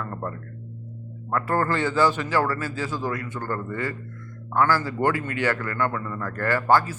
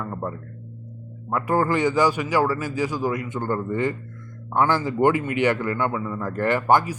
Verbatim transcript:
அங்கே பாருங்கள், மற்றவர்கள் எதாவது செஞ்சால் உடனே தேச துரோகின்னு சொல்கிறது. ஆனால் இந்த கோடி மீடியாக்கள் என்ன பண்ணுதுனாக்க பாகிஸ்தான்